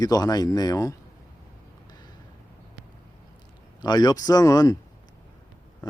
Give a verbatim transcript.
여기도 하나 있네요. 아, 엽성은